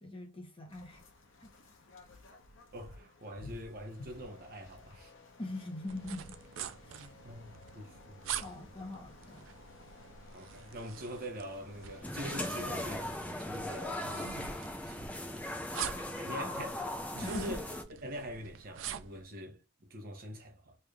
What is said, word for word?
这就是第四爱。哦，我还是我还是尊重我的爱好吧。哦，真好。那我们之后再聊那个。就是谈恋爱还有点像，如果是注重身材的话。